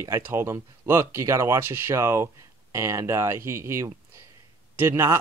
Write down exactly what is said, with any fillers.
I told him, look, you got to watch a show, and uh, he, he did not